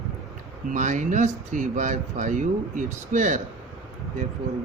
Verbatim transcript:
minus three by five its square. Therefore